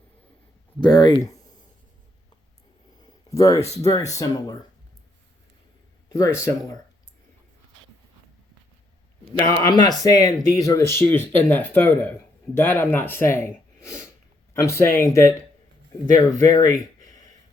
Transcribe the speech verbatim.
Very, very, very similar. Very similar. Now, I'm not saying these are the shoes in that photo. That I'm not saying. I'm saying that they're very,